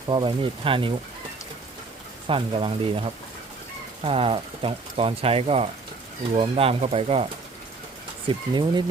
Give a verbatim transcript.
เพราะใบมีดห้านิ้วสั้นกำลังดีนะครับถ้าตอนใช้ก็รวมด้ามเข้าไปก็สิบนิ้วนิด